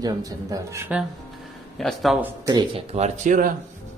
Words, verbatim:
Идемте дальше. И осталась третья квартира.